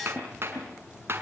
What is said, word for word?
(no speech)